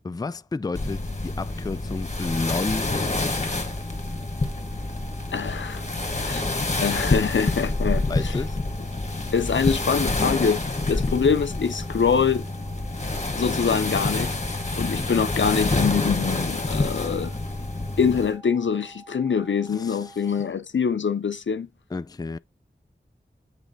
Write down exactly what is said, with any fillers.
Was bedeutet die Abkürzung L O L? Weißt du es? Das ist eine spannende Frage. Das Problem ist, ich scroll sozusagen gar nicht und ich bin auch gar nicht im äh, Internet-Ding so richtig drin gewesen, auch wegen meiner Erziehung so ein bisschen. Okay.